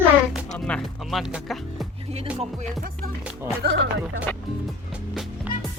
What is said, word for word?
엄마, 엄마한테 갈까? 얘는 먹고 얘는 샀어. 어. 대단하다.